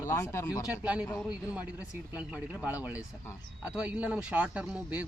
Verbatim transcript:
Long term future plan ಇರೋರು ಇದನ್ನ ಮಾಡಿದ್ರೆ ಸೀಡ್ ಪ್ಲಾಂಟ್ ಮಾಡಿದ್ರೆ ಭಾಳ ಒಳ್ಳೇದು ಸರ್. ಅಥವಾ ಇಲ್ಲ ನಮ್ಗೆ ಶಾರ್ಟ್ ಟರ್ಮು ಬೇಗ